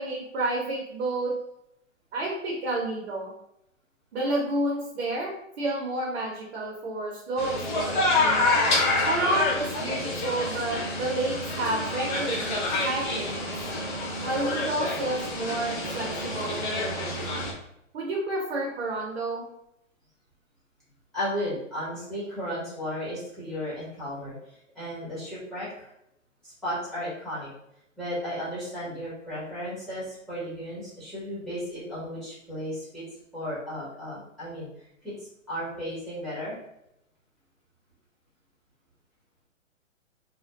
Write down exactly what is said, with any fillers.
a private boat, I'd pick El Nido. The lagoons there feel more magical for slow explorers. Palau is beautiful, but the lakes have regulated tide limits. El Nido feels more flexible and urban. Would you prefer Corondo? I would. Honestly, Coron's water is clearer and calmer, and the shipwreck spots are iconic. But I understand your preferences for lagoons. Should we base it on which place fits for uh, uh I mean fits our pacing better?